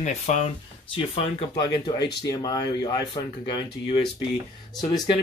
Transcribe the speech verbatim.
their phone, so your phone can plug into H D M I or your iPhone can go into U S B. So there's going to